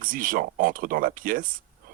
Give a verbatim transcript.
exigeant entre dans la pièce,